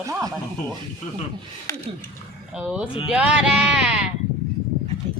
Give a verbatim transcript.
เนาะมันโอ้สุดยอดอ่ะ